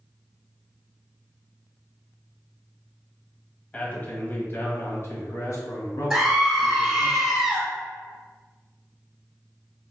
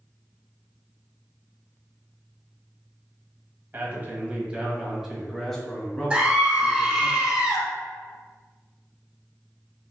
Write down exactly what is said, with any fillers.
Atherton leaped out onto the grass-grown rubble into the jungle.